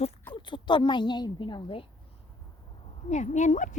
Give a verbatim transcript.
สุดสุดต้นไม้ใหญ่พี่น้องเว้ยเนี่ยแม่นหมด